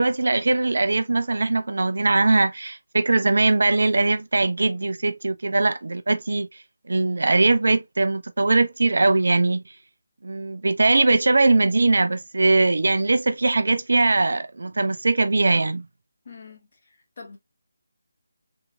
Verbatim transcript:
دلوقتي لأ، غير الأرياف مثلًا اللي إحنا كنا واخدين عنها فكرة زمان بقى اللي هي الأرياف بتاعة جدي وستي وكده، لأ دلوقتي الأرياف بقت متطورة كتير أوي يعني إمم، بيتهيأ لي بقت شبه المدينة، بس يعني لسه في حاجات فيها متمسكة بيها يعني. إمم. طب